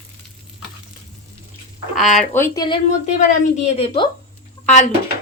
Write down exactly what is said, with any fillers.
আর ওই তেলের মধ্যে এবার আমি দিয়ে দেব আলু।